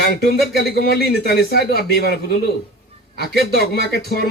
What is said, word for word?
Ang tumdat kali ko mali ni tani side abdi mana putundu. Aket dog ma aket thor